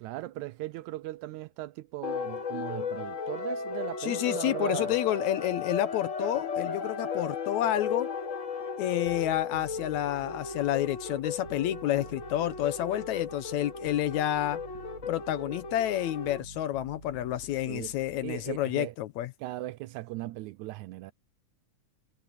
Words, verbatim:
Claro, pero es que yo creo que él también está tipo como de productor de, de la Sí, sí, película, sí, por eso te ¿verdad? digo, él, él- él aportó, él yo creo que aportó algo eh, a- hacia la, hacia la dirección de esa película, el escritor, toda esa vuelta, y entonces él, él es ya protagonista e inversor, vamos a ponerlo así, en Sí, ese, en y, ese y es que proyecto, pues. cada vez que saca una película genera.